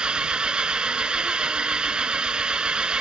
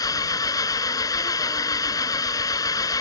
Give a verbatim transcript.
(no speech)